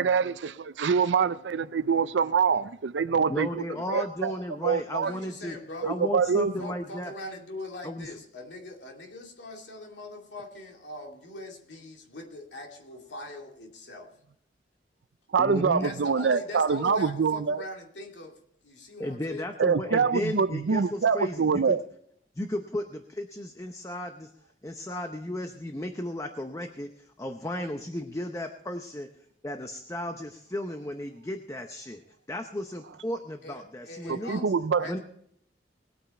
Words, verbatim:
that, it's just like, who am I to say that they doing something wrong? Because they know what no, they do. No, they are doing it right. I wanted to, bro? I want something like that. Around and do it like this. A nigga, a nigga start selling motherfucking um, U S Bs with the actual file itself. How does I was doing that? How does I was doing that? Around and think of, you see what I'm saying? That's the way. And then, guess what's crazy? You could, you could put the pictures inside this, inside the U S B, make it look like a record of vinyls. You can give that person that nostalgic feeling when they get that shit. That's what's important about that. See, when people was